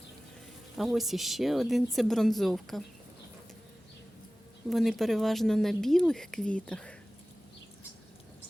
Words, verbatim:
А ось іще один, це бронзовка. Вони переважно на білих квітах.